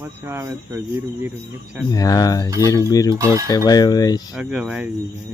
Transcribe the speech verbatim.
ઓછો આવે તો જીરું બીરું નુકસાન. હા જીરું બીરું કોઈ કઈ વાયો અગાઉ આવી જાય.